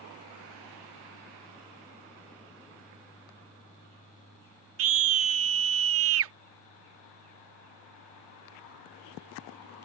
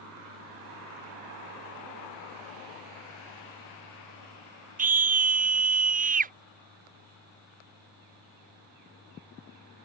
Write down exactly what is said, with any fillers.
(no speech)